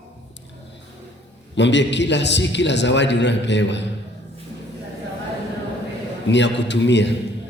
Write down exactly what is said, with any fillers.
Mwambie kila si kila zawadi unayopewa ni ya kutumia.